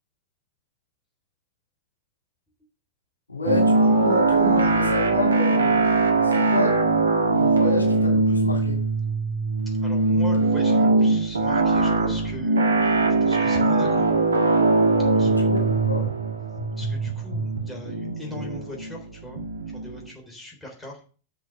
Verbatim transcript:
Ouais, tu vois, toi, moi, je veux savoir, euh, c'est quoi le voyage qui t'a le plus marqué? Alors moi, le voyage qui m'a le plus marqué, je pense que je pense que c'est Monaco. Parce que, Ok, pourquoi? parce que du coup, il y a eu énormément de voitures, tu vois, genre des voitures, des supercars.